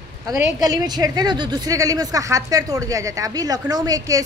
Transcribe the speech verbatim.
अगर एक गली में छेड़ते ना तो दूसरी गली में उसका हाथ पैर तोड़ दिया जाता है। अभी लखनऊ में एक केस